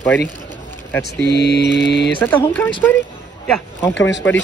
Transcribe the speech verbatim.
Spidey. That's the, is that the Homecoming Spidey? Yeah, Homecoming Spidey.